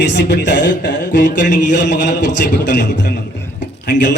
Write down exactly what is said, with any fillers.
ಬಿಸಿ ಬಿಟ್ಟ ಕುಲಕರ್ಣಿಗೆ ಏಳು ಮಗನ ಪರಿಚಯ ಬಿಟ್ಟನಂತ ಹಂಗೆಲ್ಲ